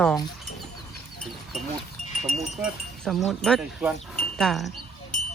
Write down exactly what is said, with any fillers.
สองสมุดสมุดเบิดสมุดเบิดตา